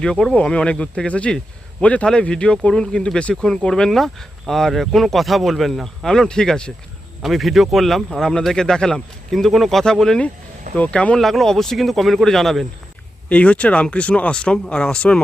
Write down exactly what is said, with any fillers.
Video করব, আমি অনেক দূর থেকে এসেছি। বলছে তাহলে ভিডিও করুন, কিন্তু বেশিক্ষণ করবেন না আর কোনো কথা বলবেন না। আমি বললাম ঠিক আছে। আমি ভিডিও করলাম আর আপনাদেরকে দেখালাম, কিন্তু কোনো কথা বলিনি। তো কেমন লাগলো অবশ্যই কিন্তু কমেন্ট করে জানাবেন। এই হচ্ছে রামকৃষ্ণ আশ্রম, আর আশ্রমের